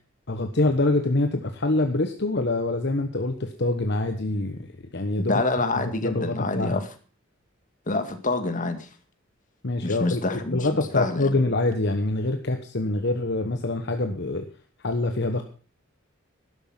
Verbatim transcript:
اغطيها لدرجة ان هي تبقى في حلة بريستو، ولا ولا زي ما انت قلت في طاجن عادي؟ يعني يا لا دوبك لا لا، عادي اغطيها جدا، بالغطا عادي بتاعها. أف. لا، في الطاجن عادي. ماشي، مش اه بال- بال- مستحمل، مش بالغطا بتاع مستاهل الطاجن يعني. العادي، يعني من غير كبس، من غير مثلا حاجة ب- حلة فيها ضغط.